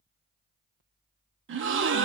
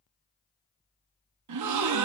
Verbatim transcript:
(no speech)